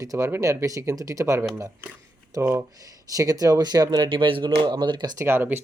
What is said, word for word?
দিতে পারবেন, এর বেশি কিন্তু দিতে পারবেন না। তো সেক্ষেত্রে অবশ্যই আপনারা ডিভাইসগুলো আমাদের কাছ থেকে আরও বিশ